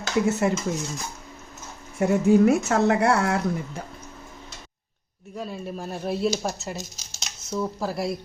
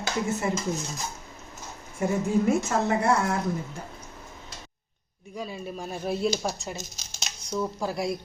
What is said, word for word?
కరెక్ట్గా సరిపోయింది. సరే దీన్ని చల్లగా ఆరనిద్దాం. ఇదిగోనండి మన రొయ్యల పచ్చడి సూపర్గా